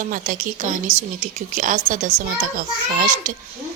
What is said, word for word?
माता की कहानी सुनी थी, क्योंकि आज था दशा माता का फास्ट।